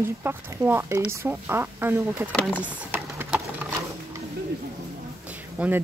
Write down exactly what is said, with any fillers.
Du par trois et ils sont à un euro quatre-vingt-dix. On a